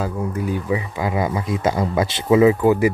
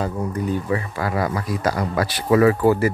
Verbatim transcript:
bagong deliver para makita ang batch color coded